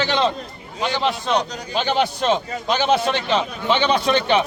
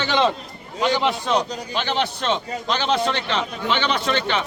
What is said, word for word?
গেল বাঘা পাঁচশো বাঘা পাঁচশো বাঘা পাঁচশো রেখা বাঘা পাঁচশো রেখা